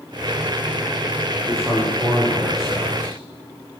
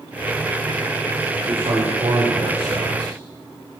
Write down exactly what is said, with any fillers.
We find the form of ourselves.